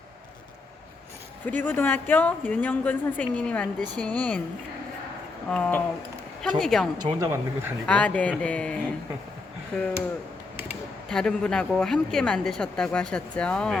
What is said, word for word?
구리고등학교 윤영근 선생님이 만드신 어, 현미경. 저, 저 혼자 만든 건 아니고. 아, 네네. 그 다른 분하고 함께 만드셨다고 하셨죠. 네.